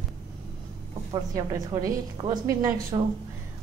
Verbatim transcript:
ऊपर से આપણે થોડી કોથમીર નાખશું